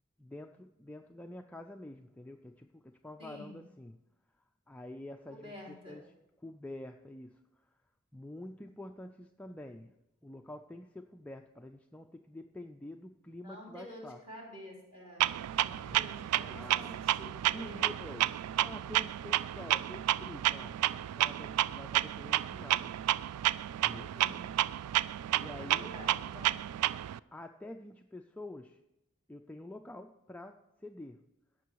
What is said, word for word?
dentro, dentro da minha casa mesmo, entendeu? Que é tipo, que é tipo uma varanda Sim, assim. Aí essas visitas coberta. coberta, isso. Muito importante isso também. O local tem que ser coberto para a gente não ter que depender do clima que Não vai ter dor de estar. cabeça. É, não ter dor de cabeça Ah, e excessiva. depois? Ah, fez, fez sol, fez frio. Não, não vai, não vai depender de nada, entendeu? E É aí, verdade. Então, até vinte pessoas, eu tenho um local para ceder.